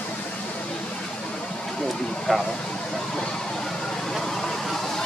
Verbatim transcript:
Não vi o carro.